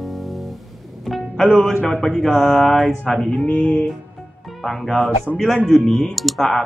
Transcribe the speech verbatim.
Halo, selamat pagi guys. Hari ini tanggal sembilan Juni kita